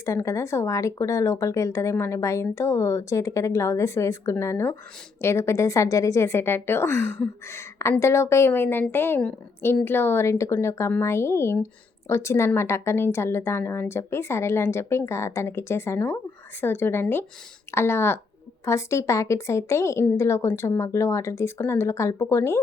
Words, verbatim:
ఇస్తాను కదా, సో వాడికి కూడా లోపలికి వెళ్తుందేమో అనే భయంతో చేతికైతే గ్లౌజెస్ వేసుకున్నాను, ఏదో పెద్ద సర్జరీ చేసేటట్టు. అంతలోపే ఏమైందంటే ఇంట్లో రెంట్కుండే ఒక అమ్మాయి వచ్చిందనమాట, అక్క నేను చల్లుతాను అని చెప్పి, సరేలే అని చెప్పి ఇంకా తనకి ఇచ్చేసాను. సో చూడండి అలా ఫస్ట్ ఈ ప్యాకెట్స్ అయితే ఇందులో కొంచెం మగ్గులో వాటర్ తీసుకొని అందులో కలుపుకొని